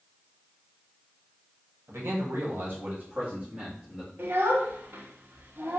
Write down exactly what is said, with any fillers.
I began to realize what its presence meant, and the